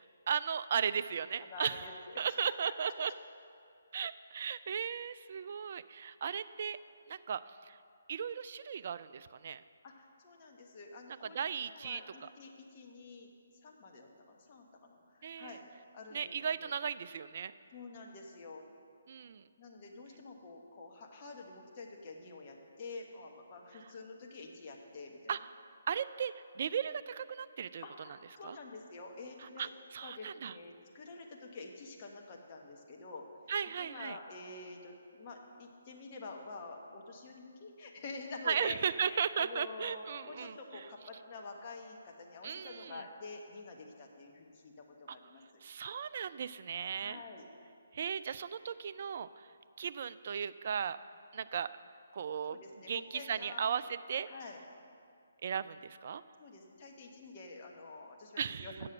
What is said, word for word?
あの、あれですよね。あの、あれですね。ええ、すごい。あれって、なんか、色々種類があるんですかね？あ、そうなんです。あの、なんかだいいちとか。いちいちにさんまでだったかな、さんあったかな。はい、ええ、あるんね、意外とですけど。長いんですよね。そうなんですよ。うん。なので、どうしてもこうこう、ハハードで動きたい時はにをやって、まあまま、普通の時はいちやってみたいあ、な。あれってレベルが高くなってるというあ、ことなんですか？そうなんですよ。えっとね、あ、そ確かでうなんだ。すね、作られた時はいちしかなかったんですけど、はいはいは今、い。えっと、ま、言ってみれば、まあ、お年寄り向きなはい。ので、あの、うんもうちょっうん。とこう活発な若い方に合うわせたのが、ん。で、にができたっていう風に聞いたことがああ、ります。そうなんですね。はい。へえ、じゃ、その時の気分というか、なんか、こう、そうですね、動元気きたいさに合わなせてはい。選ぶんですか？そうです。大抵いちにで、あの、私は終了